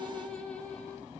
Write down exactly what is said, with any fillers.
(no speech)